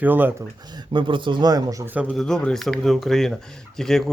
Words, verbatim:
фіолетово. Ми просто знаємо, що все буде добре і все буде Україна. Тільки